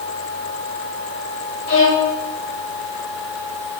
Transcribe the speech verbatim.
(no speech)